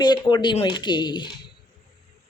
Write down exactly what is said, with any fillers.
પેકોડી મૂકી.